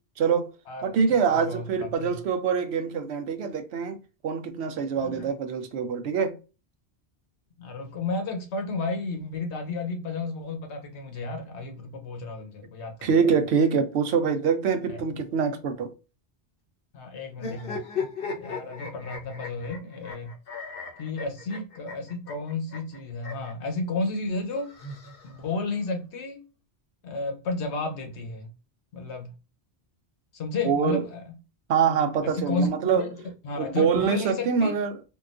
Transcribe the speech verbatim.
चलो। हाँ हाँ ठीक है, आज चलो फिर काफी। पजल्स के ऊपर एक गेम खेलते हैं, ठीक है, देखते हैं कौन कितना सही जवाब देता है पजल्स के ऊपर, ठीक है। हाँ, रुको मैं तो एक्सपर्ट हूँ भाई, मेरी दादी वादी पजल्स बहुत बताती थी मुझे यार, अभी रुको पूछ रहा हूँ तुमसे, रुको याद करने ठीक दो। है ठीक है, पूछो भाई, देखते हैं फिर तुम ए, कितना एक्सपर्ट हो। हाँ एक मिनट एक मिनट यार, अभी पढ़ रहा था पजल एक ए, कि ऐसी ऐसी कौन सी चीज है, हाँ ऐसी कौन सी चीज है जो बोल नहीं सकती अ, पर जवाब देती है, मतलब समझे बोल, मतलब अ, हाँ हाँ पता ऐसी चल कौन गया, सी चीज है मतलब जो, हाँ वो जो बोल नहीं बोल नहीं सकती सकती। मगर